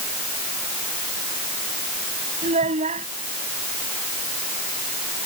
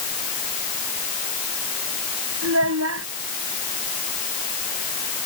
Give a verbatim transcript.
La la.